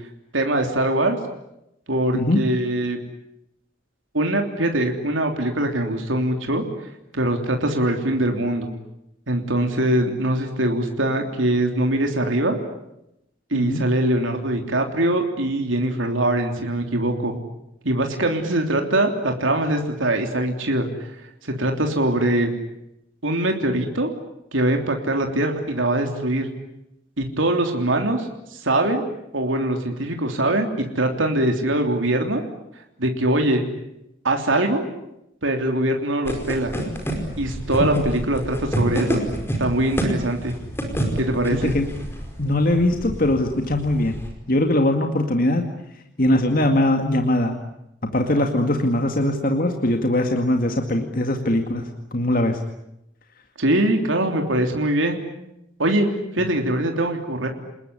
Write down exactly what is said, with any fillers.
tema de Star Wars, Ujú. porque una, fíjate, una película que me gustó mucho, pero trata sobre el fin del mundo. Entonces, no sé si te gusta, que es No mires arriba, y Ujú. sale Leonardo DiCaprio y Jennifer Lawrence, si no me equivoco. Y básicamente se trata, la trama de esta está, está bien chida. Se trata sobre un meteorito que va a impactar la Tierra y la va a destruir. Y todos los humanos saben, o bueno, los científicos saben, y tratan de decir al gobierno de que, oye, haz algo, pero el gobierno no los pela. Y toda la película trata sobre eso. Está muy interesante. ¿Qué te Fíjate parece? que no la he visto, pero se escucha muy bien. Yo creo que le voy a dar una oportunidad. Y en la segunda llamada, llamada, aparte de las preguntas que me vas a hacer de Star Wars, pues yo te voy a hacer unas de, esa pel- de esas películas. ¿Cómo la ves? Sí, claro, me parece muy bien. Oye, fíjate que te ahorita tengo que correr.